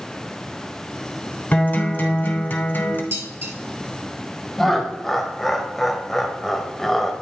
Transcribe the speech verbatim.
(no speech)